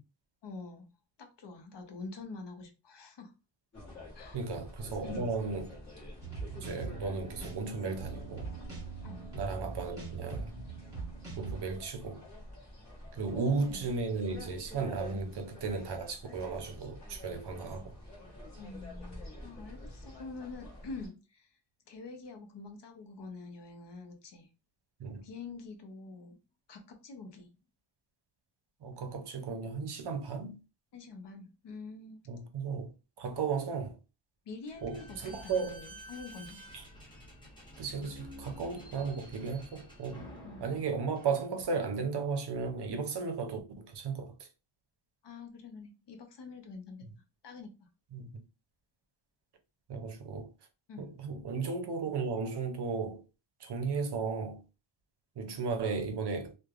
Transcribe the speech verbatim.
어, 딱 좋아. 나도 온천만 하고 싶어. 그러니까 그래서 너는 이제 너는 계속 온천 매일 다니고 나랑 아빠는 그냥 골프 매일 치고 그리고 오후쯤에는 이제 시간 남으니까 그때는 다 같이 모여가지고 주변에 관광하고. 어, 알겠어. 그러면은 계획이야 뭐 금방 짜고 그거는 여행은 그치? 음. 비행기도 가깝지 거기. 어, 가깝지 거의 한 시간 반? 한 시간 반. 음, 어, 그래서 가까워서 미리 할 뭐 필요가 없겠다. 생각보다 근데 항공권은. 그치 그치 가까우니까 뭐 비교할 거 없고 음. 만약에 엄마 아빠 삼 박 사 일 안 된다고 하시면 그냥 이 박 삼 일 가도 뭐 괜찮을 것 같아. 아 그래 그래. 이 박 삼 일도 괜찮겠다. 작으니까. 음, 그래가지고 응. 어, 한 어느 정도로 그냥 어느 정도 정리해서 주말에 이번에